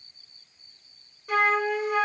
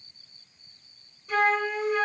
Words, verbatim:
(no speech)